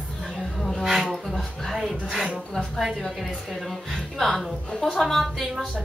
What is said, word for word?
なるほど、奥が深い、どちらも奥が深いというわけですけれども、今あのお子様って言いました